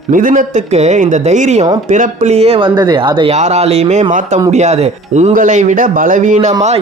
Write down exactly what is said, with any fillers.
மிதுனத்துக்கு இந்த தைரியம் பிறப்பிலேயே வந்தது. அதை யாராலையுமே மாற்ற முடியாது. உங்களை விட பலவீனமா